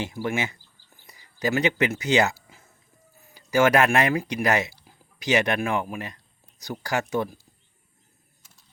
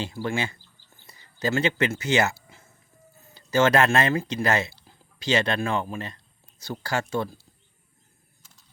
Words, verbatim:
เบิ่งแน่แต่มันจะเป็นเพียแต่ว่าด้านในมันกินได้เพียด้านนอกมึงเนี่ยสุกคาต้น